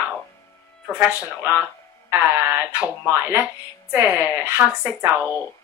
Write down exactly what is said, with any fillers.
professional 啦，誒同埋咧即係黑色就